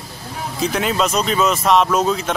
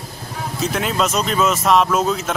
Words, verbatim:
कितनी बसों की व्यवस्था आप लोगों की तरफ